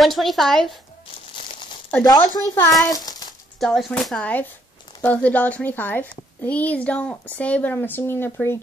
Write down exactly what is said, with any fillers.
one twenty-five, a dollar twenty-five, dollar twenty-five, both a dollar twenty-five. These don't say, but I'm assuming they're pretty